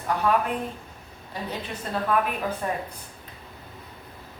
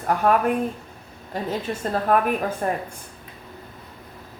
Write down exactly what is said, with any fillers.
A hobby, an interest in a hobby or sex?